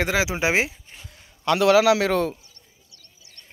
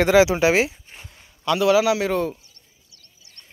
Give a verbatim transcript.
ఎదురవుతుంటవి. అందువలన మీరు